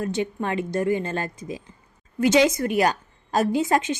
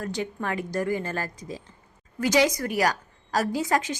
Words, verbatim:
Reject ಮಾಡಿದ್ದರು ಎನ್ನಲಾಗ್ತಿದೆ. ವಿಜಯ್ ಸೂರ್ಯ ಅಗ್ನಿಸಾಕ್ಷಿ